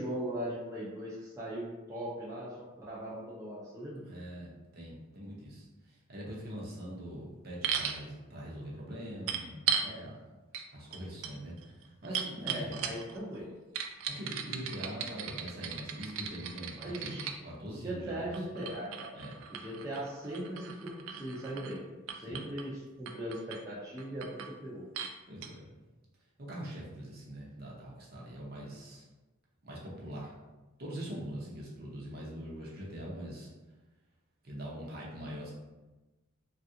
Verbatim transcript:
jogo lá de Play dois que saiu top lá, tipo, travava toda hora, você lembra? Tem muito isso. Aí depois fui lançando patch para resolver problema, né, as correções, né? Mas é, aí tranquilo. Aquele G T A vai sair mais o G T A é G T A, cara. É. O G T A sempre se, se saiu bem. Sempre cumpriu a expectativa e até superou. Pois é. É o carro-chefe deles, assim, né? Da, da Rockstar, é o mais, mais popular. Todos eles são bons, assim, que eles produzem, mas eu acho que o G T A é o mais. Que dá um hype maior, assim.